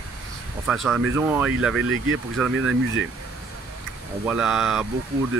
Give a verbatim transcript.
Enfin, sur la maison, il l'avait légué pour qu'ils en amènent dans un musée. On voit là beaucoup de